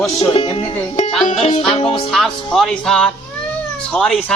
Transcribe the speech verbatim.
অবশ্যই এমনিতেই কান ধরে স্যার কব স্যার সরি স্যার সরি